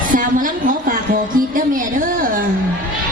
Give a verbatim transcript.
สาวมาล้ำขอฝากขอคิดเด้อแม่เด้อ